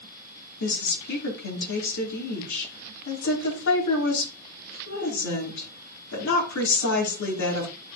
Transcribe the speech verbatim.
Missus Peterkin tasted each and said the flavor was pleasant, but not precisely that of